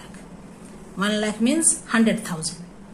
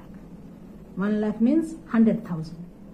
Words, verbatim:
one lakh means one hundred thousand.